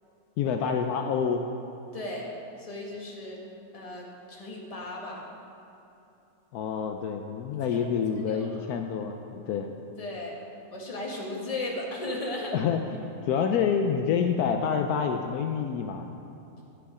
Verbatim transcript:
一百八十八欧。对，所以就是呃乘以八吧，哦，对，那也一千得有个一一千六。千多，对。对，我是来赎罪的。主要是你这一百八十八有什么寓意吗？